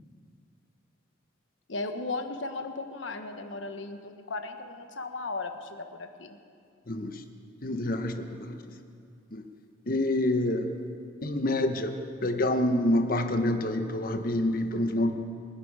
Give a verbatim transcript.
E aí o ônibus demora um pouco mais, né, demora ali em torno de quarenta minutos a uma hora para chegar por aqui. Não, mas ele já resta para disso, né? E, em média, pegar um apartamento aí pelo Airbnb por um final